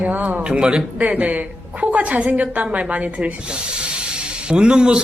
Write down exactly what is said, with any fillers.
정말요? 네네. 네. 코가 잘생겼다는 말 많이 들으시죠? 웃는 모습